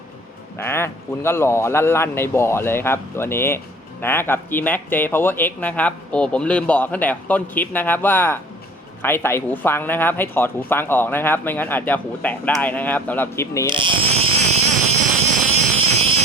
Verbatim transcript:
นะคุณก็หล่อลั่นๆในบ่อเลยครับตัวนี้นะกับ จี แม็ก J Power X นะครับโอ้ผมลืมบอกตั้งแต่ต้นคลิปนะครับว่าใครใส่หูฟังนะครับให้ถอดหูฟังออกนะครับไม่งั้นอาจจะหูแตกได้นะครับสำหรับคลิปนี้นะครับ